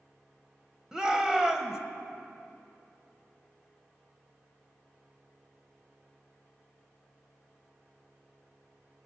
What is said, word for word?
(no speech)